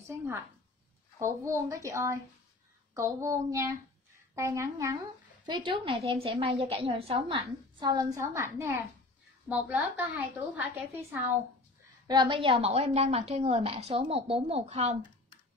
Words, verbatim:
Số điện thoại. Cổ vuông các chị ơi, cổ vuông nha, tay ngắn ngắn. Phía trước này thì em sẽ may cho cả nhà sáu mảnh, sau lưng sáu mảnh nè. Một lớp có hai túi khóa kéo phía sau. Rồi bây giờ mẫu em đang mặc trên người mã số một bốn một không.